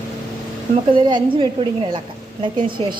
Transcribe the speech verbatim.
നമുക്കിതൊരു അഞ്ച് മിനിറ്റ് കൂടി ഇങ്ങനെ ഇളക്കാം. ഇളക്കിയതിന് ശേഷം